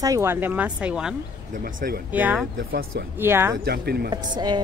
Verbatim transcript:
Maasai one, the Maasai one. The Maasai one? Yeah. The, the first one? Yeah. The jumping Maasai.